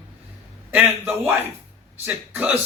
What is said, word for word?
And the wife said, curse